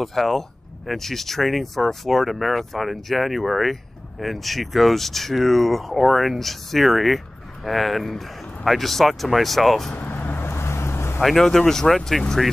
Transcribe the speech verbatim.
of hell, and she's training for a Florida marathon in January, and she goes to Orange Theory. And I just thought to myself, I know there was rent increase